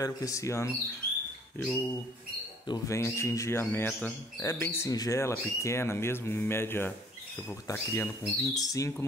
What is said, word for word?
Espero que esse ano eu, eu venha atingir a meta. É bem singela, pequena mesmo, em média eu vou estar criando com vinte e cinco.